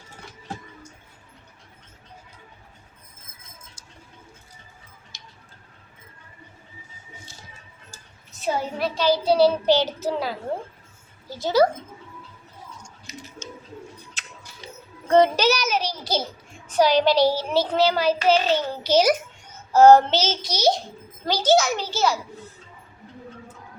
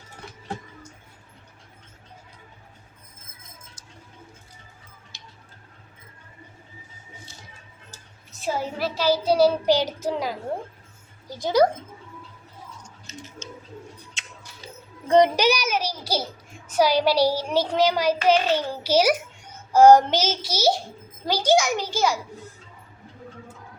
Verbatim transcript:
So ఇవరికైతే నేను పెడుతున్నాను. ఇజుడు గుడ్డుగా wrinkle. So ఈమె నిక్ నేమ్ అయితే రింకిల్. మిల్కీ మిల్కీ కాదు మిల్కీ కాదు